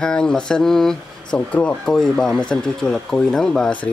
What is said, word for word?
hai mà xinส่งครัวhọc cùi bà mà xin chu chu là cùi nắng bà